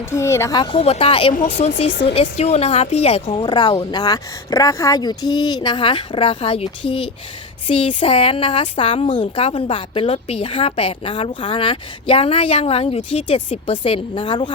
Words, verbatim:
ที่นะคะคูโบต้า เอ็ม หกศูนย์สี่ศูนย์ เอส ยู นะคะพี่ใหญ่ของเรานะคะราคาอยู่ที่นะคะราคาอยู่ที่สี่แสนนะคะ สามหมื่นเก้าพัน บาทเป็นรถปีห้าแปดนะคะลูกค้านะยางหน้ายางหลังอยู่ที่ เจ็ดสิบเปอร์เซ็นต์ นะคะลูกค้า